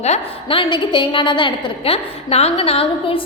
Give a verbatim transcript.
நான் இன்றைக்கி தேங்காய் எண்ணெய் தான் எடுத்திருக்கேன். நாங்கள் நாகர்கோவில்